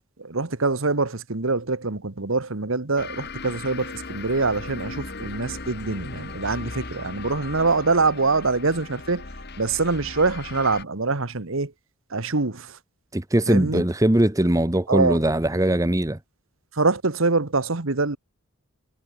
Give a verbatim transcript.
رحت كذا سايبر في اسكندريه، قلت لك لما كنت بدور في المجال ده رحت كذا سايبر في اسكندريه علشان اشوف الناس ايه الدنيا، يعني اللي عندي فكره. يعني بروح ان انا بقعد العب واقعد على جهاز ومش عارف ايه، بس انا مش رايح عشان العب، انا رايح عشان ايه؟ اشوف. فاهمني؟ تكتسب خبرة الموضوع كله، اه. ده ده حاجة جميلة. فرحت السايبر بتاع صاحبي ده،